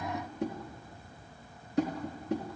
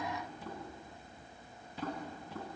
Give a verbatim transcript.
(no speech)